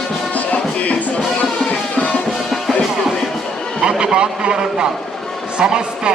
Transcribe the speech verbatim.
ಮತ್ತು ಭಾಗವರನ್ನ ಸಮಸ್ತ